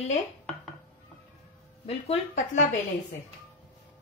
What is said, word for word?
ले, बिल्कुल पतला बेले इसे।